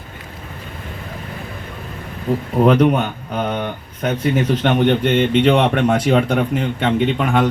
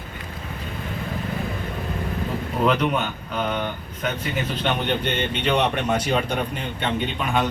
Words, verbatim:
વધુમાં સાહેબશ્રીની સૂચના મુજબ જે બીજો આપણે માછીવાડ તરફની કામગીરી પણ હાલ